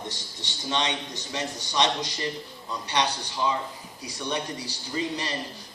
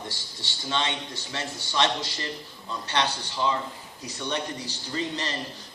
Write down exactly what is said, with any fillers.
This, this tonight, this men's discipleship on Pastor's heart. He selected these three men